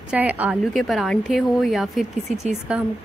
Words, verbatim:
चाहे आलू के परांठे हो या फिर किसी चीज़ का हम